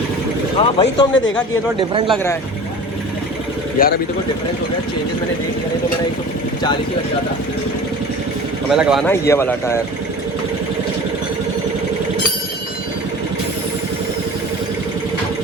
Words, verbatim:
हाँ भाई, तो हमने देखा कि ये थोड़ा डिफरेंट लग रहा है यार। अभी तो कुछ डिफरेंस हो गया, चेंजेस मैंने देख लिया। तो मेरा एक सौ चालीस ही लग जाता, हमें लगवाना है ये वाला टायर।